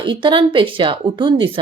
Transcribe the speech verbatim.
इतरांपेक्षा उठून दिसा.